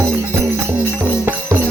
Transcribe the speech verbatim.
(no speech)